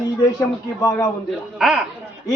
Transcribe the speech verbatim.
ఈ వేషంకి బాగా ఉంది.